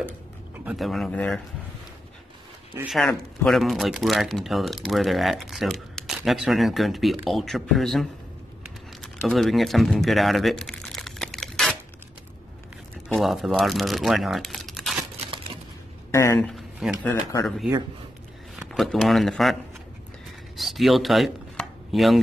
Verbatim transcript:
Put that one over there. I'm just trying to put them like where I can tell where they're at. So next one is going to be Ultra Prism. Hopefully we can get something good out of it. Pull off the bottom of it, why not? And I'm gonna throw that card over here. Put the one in the front. Steel type, young